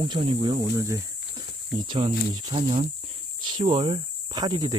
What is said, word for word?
홍천이고요. 오늘 이제 이천이십사 년 시월 팔일이